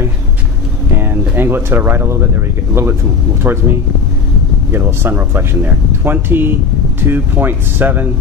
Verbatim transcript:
and angle it to the right a little bit. There we go, a little bit to, towards me. Get a little sun reflection there. twenty-two point seven